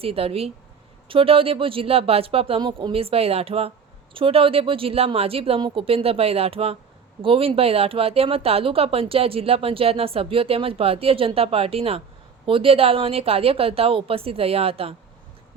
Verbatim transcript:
તડવી, છોટાઉદેપુર જિલ્લા ભાજપા પ્રમુખ ઉમેશભાઈ રાઠવા, છોટાઉદેપુર જિલ્લા માજી પ્રમુખ ઉપેન્દ્રભાઈ રાઠવા, ગોવિંદભાઈ રાઠવા તેમજ તાલુકા પંચાયત, જિલ્લા પંચાયતના સભ્યો તેમજ ભારતીય જનતા પાર્ટીના હોદ્દેદારો અને કાર્યકર્તાઓ ઉપસ્થિત રહ્યા હતા।